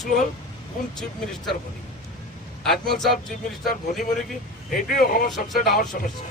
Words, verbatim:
কোন chief minister বনি আজমল সাহেব চিফ মিনিষ্টাৰ বনি বনি কি এইটোৱে অসমৰ সবচে ডাঙৰ সমস্যা।